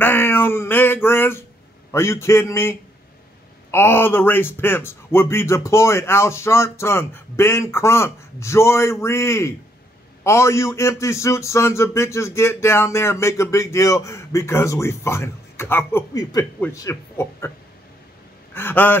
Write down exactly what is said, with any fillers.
Damn Negras. Are you kidding me? All the race pimps would be deployed. Al Sharptongue, Ben Crump, Joy Reid. All you empty suit sons of bitches, get down there and make a big deal because we finally got what we've been wishing for. Uh,